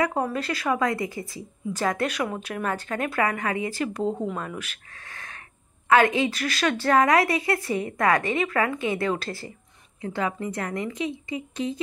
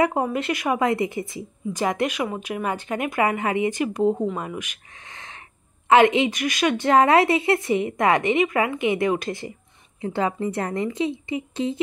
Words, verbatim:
কম বেশি সবাই দেখেছি, যাতে সমুদ্রের মাঝখানে প্রাণ হারিয়েছে বহু মানুষ। আর এই দৃশ্য যারাই দেখেছে তাদেরই প্রাণ কেঁদে উঠেছে। কিন্তু আপনি জানেন কি ঠিক কী